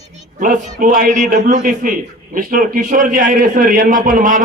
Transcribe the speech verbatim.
plus two I D W T C mister Kishorji Ayre sir यांना पण मान